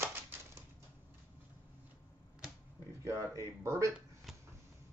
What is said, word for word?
We've got a Burbot.